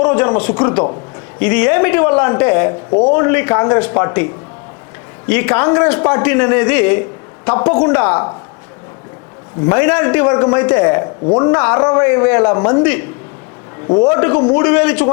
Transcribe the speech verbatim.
పూర్వజన్మ సుకృతం. ఇది ఏమిటి వల్ల అంటే ఓన్లీ కాంగ్రెస్ పార్టీ. ఈ కాంగ్రెస్ పార్టీని అనేది తప్పకుండా మైనారిటీ వర్గం అయితే ఉన్న అరవై వేల మంది ఓటుకు మూడు వేలు ఇచ్చుకున్నారు.